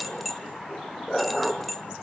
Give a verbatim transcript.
(no speech)